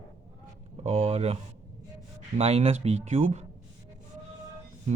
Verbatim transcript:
और minus B cube